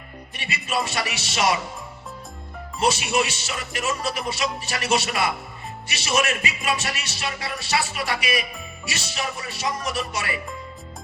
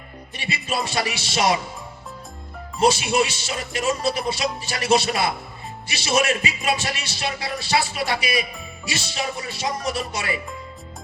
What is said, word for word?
তিনি বিক্রমশালী ঈশ্বর, মসীহ ঈশ্বরত্বের অন্যতম শক্তিশালী ঘোষণা। যিশু হলেন বিক্রমশালী ঈশ্বর, কারণ শাস্ত্র তাকে ঈশ্বর বলে সম্বোধন করে।